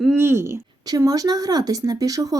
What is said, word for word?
Ні. Чи можна гратись на пішохідному